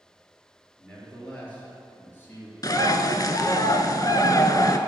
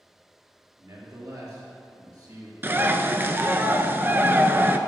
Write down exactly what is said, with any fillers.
Nevertheless, you see